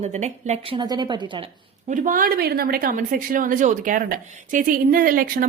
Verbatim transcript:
ത്തിന്റെ ലക്ഷണത്തിനെ പറ്റിയിട്ടാണ്. ഒരുപാട് പേര് നമ്മുടെ കമന്റ് സെക്ഷനിൽ വന്ന് ചോദിക്കാറുണ്ട്, ചേച്ചി ഇന്ന ലക്ഷണം